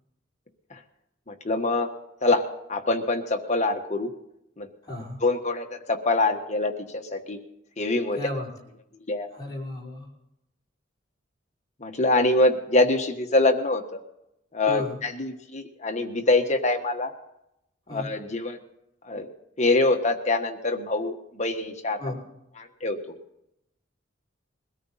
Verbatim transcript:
म्हटलं मग चला आपण पण चप्पल आर करू. मग हां, हां. दोन तोळ्याच्या चप्पल आर केल्या तिच्यासाठी. सेव्हिंग होत्या क्या बात है! दिल्या. अरे वाह, वाह! म्हटलं आणि मग ज्या दिवशी तिचं लग्न होतं, अ, हं. त्या दिवशी आणि बिदाईच्या टाईमाला अ, हं. जेव्हा अ, फेरे होतात त्यानंतर भाऊ बहिणीच्या हातात हं. मान ठेवतो.